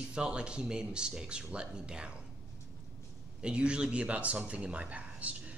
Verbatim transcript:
he felt like he made mistakes or let me down. It'd usually be about something in my past.